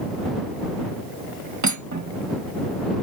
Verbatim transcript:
(no speech)